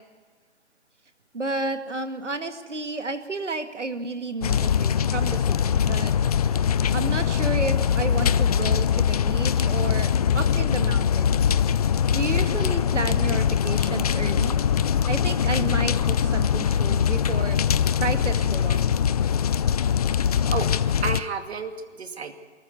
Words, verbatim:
But um, honestly, I feel like I really need a break from the city. But I'm not sure if I want to go to the beach or up in the mountains. Do you usually plan your vacations early? I think I might book something soon before prices go up. Oh, I haven't decided.